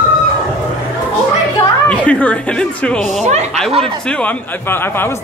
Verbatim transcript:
Oh my god! You ran into a wall. Shut I would have too. I'm if I, if I was